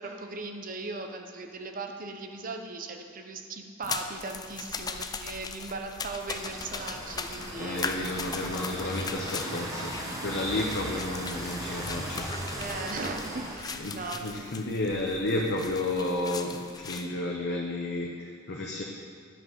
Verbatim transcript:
troppo cringe. Io penso che delle parti degli episodi ce li proprio skippati tantissimo perché mi imbarazzavo per i personaggi, quindi Eh, io non ero veramente d'accordo. Quella lì proprio non non ci faccio. eh, no. Lì è, lì è proprio cringe a livelli professionali.